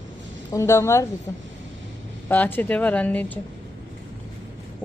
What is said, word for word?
Ondan var bizim. Bahçede var anneciğim.